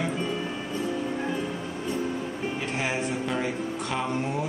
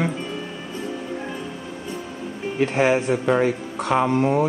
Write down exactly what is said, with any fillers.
It has a very calm mood.